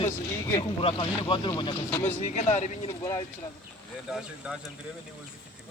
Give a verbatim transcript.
Amazwige kumbura kandi ni gwadura umunyakazi. Amazwige nari binyine ubwo nabi kiraza. Ndaje ndaje mbirebe ni uzifite.